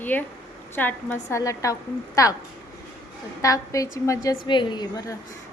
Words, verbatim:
ये चाट मसाला टाकून ताक, ताक प्यायची मजाच वेगळी आहे बरं.